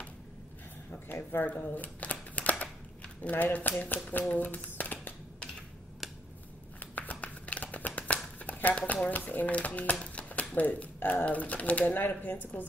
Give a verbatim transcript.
Okay, Virgo. Knight of Pentacles. Capricorn's energy. But um, with the Knight of Pentacles